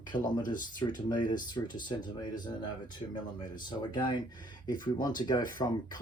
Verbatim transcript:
kilometers through to meters through to centimeters and then over two millimeters. So again, if we want to go from